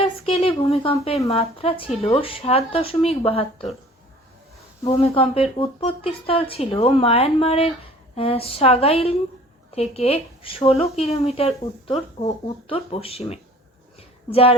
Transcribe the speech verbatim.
স্কেলে ভূমিকম্পের মাত্রা ছিল সাত দশমিক বাহাত্তর। ভূমিকম্পের উৎপত্তিস্থল ছিল মায়ানমারের সাগাইং থেকে ষোলো কিলোমিটার উত্তর ও উত্তর পশ্চিমে, যার